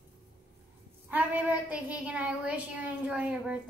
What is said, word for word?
Happy birthday, Keegan. I wish you enjoy your birthday.